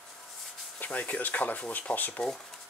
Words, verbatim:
to make it as colourful as possible.